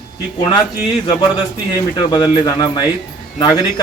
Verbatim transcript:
की कोणाची जबरदस्ती हे मीटर बदलले जाणार नाहीत. नागरिक